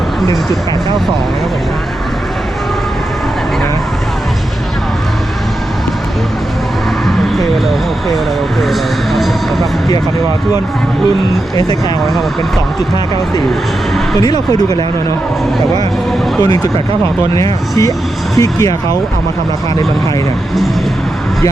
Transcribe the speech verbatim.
หนึ่งจุดแปดเก้าสองนะครับผมนะโอเคเลยโอเคเลยโอเคเลยสำหรับเกียร์คาร์นิวัลช่วงรุ่น เอส เอ็กซ์ แอล นะครับผมเป็น สองจุดห้าเก้าสี่ ตัวนี้เราเคยดูกันแล้วเนาะแต่ว่าตัว หนึ่งจุดแปดเก้าสอง ตัวนี้ที่ที่เกียร์เขาเอามาทำราคาในเมืองไทยเนี่ย